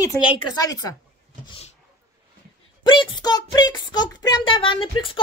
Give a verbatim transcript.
Я и красавица. Прыг-скок, прыг-скок, прям до ванны, прыг-скок.